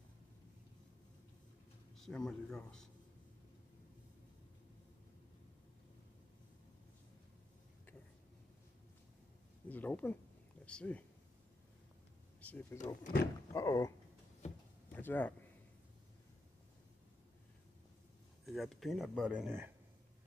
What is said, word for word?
Llama llegados. Okay. Is it open? Let's see. Let's see if it's open. Uh-oh. Watch out. You got the peanut butter in here.